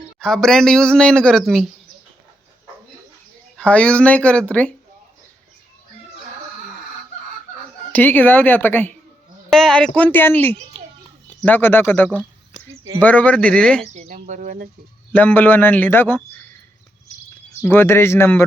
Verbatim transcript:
हा brand use नाही ना करत मी, हा यूज नाही करत रे. ठीक आहे जाऊ दे आता काय. अरे कोणती आणली दाखव दाखव दाखव. बरोबर दिली रे, नंबर वन नंबर वन आणली दाखव. गोदरेज नंबर